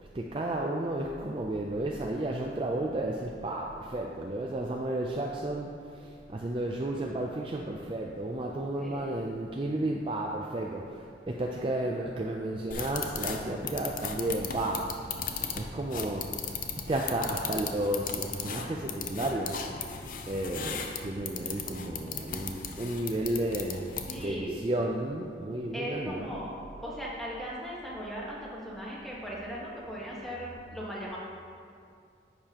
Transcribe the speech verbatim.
Es que cada uno es como que lo ves ahí a John Travolta y decís, pa, perfecto. Lo ves a Samuel L. Jackson haciendo de Jules en Pulp Fiction, perfecto. Uma Thurman en Kill Bill, pa, perfecto. Esta chica que me mencionás, la asiática, también, pa. Es como, viste, hasta, hasta los personajes secundarios eh, tienen ahí como un, un nivel de, de edición muy bien. Es como, o sea, alcanza a desarrollar hasta personajes que parecieran que podrían ser los mal llamados.